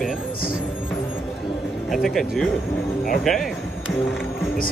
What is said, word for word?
Spins? I think I do. Okay. This